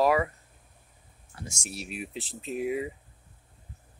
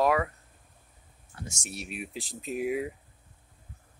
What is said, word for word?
On the Seaview Fishing Pier.